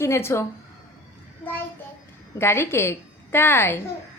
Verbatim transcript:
কিনেছো? গাড়ি কেক। তাই?